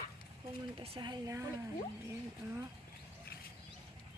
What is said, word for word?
Pumunta sa halaman. Ayan, oh.